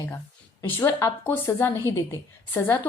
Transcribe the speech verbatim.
ईश्वर आपको सजा नहीं देते, सजा तो